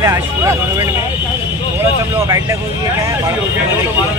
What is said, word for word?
आज पूरा टूर्नामेंट में थोड़ा सा हम लोग बैठक हुई है क्या